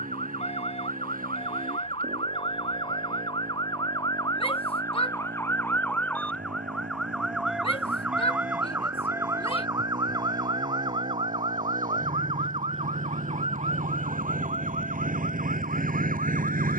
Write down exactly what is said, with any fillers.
(no speech)